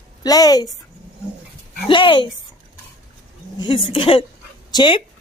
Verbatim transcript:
Place. Place. He's get. Chip.